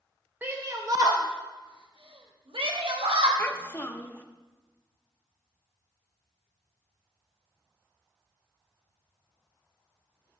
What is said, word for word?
Leave me alone! Leave me alone!